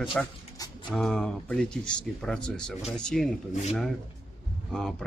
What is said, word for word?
Так, политические процессы в России напоминают